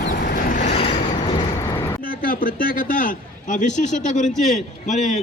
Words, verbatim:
ప్రత్యేకత ఆ విశిష్టత గురించి మరి